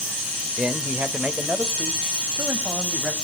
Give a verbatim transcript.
Then he had to make another speech to inform the rest